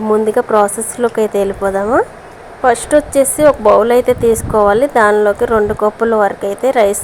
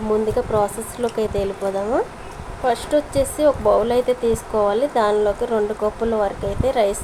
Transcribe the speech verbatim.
ముందుగా ప్రాసెస్లోకి అయితే వెళ్ళిపోదాము. ఫస్ట్ వచ్చేసి ఒక బౌల్ అయితే తీసుకోవాలి. దానిలోకి రెండు కప్పుల వరకు అయితే రైస్